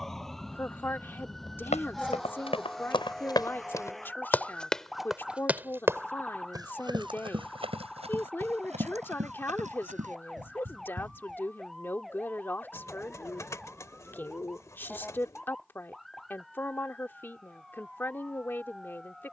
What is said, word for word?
Her heart had danced and seen the bright clear lights on the church tower, which foretold a fine and sunny day. He was leaving the church on account of his opinions. His doubts would do him no good at Oxford. She stood upright and firm on her feet now, confronting the waiting maid and